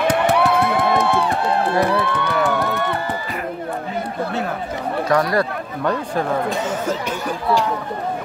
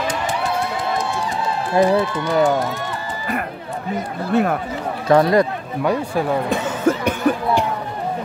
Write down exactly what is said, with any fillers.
Hey, hey, come here. Ninga. Janlet, mai sela.